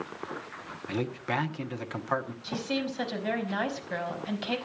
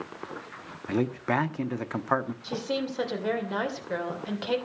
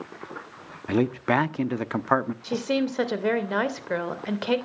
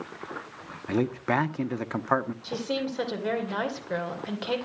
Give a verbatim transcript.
I leaped back into the compartment. She seemed such a very nice girl, and Kate